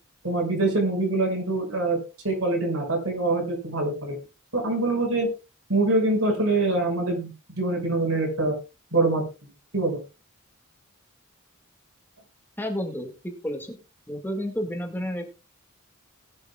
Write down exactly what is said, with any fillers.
তোমার বিদেশের মুভিগুলো কিন্তু আহ, সেই কোয়ালিটির না, তার থেকে হয়তো একটু ভালো কোয়ালিটি। তো আমি বলবো যে মুভিও কিন্তু আসলে আহ, আমাদের জীবনে বিনোদনের একটা বড় মাধ্যম। কি বলো? হ্যাঁ বন্ধু, ঠিক বলেছো। মুভিও কিন্তু বিনোদনের